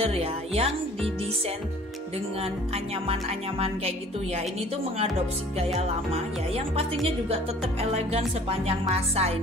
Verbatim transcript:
ya yang didesain dengan anyaman-anyaman kayak gitu ya. Ini tuh mengadopsi gaya lama ya, yang pastinya juga tetap elegan sepanjang masa ini.